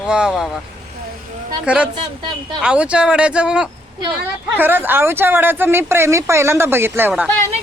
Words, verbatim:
वा वा वा खरंच आळूच्या वड्याचं खरंच आळूच्या वड्याचं मी प्रेमी पहिल्यांदा बघितलं एवढा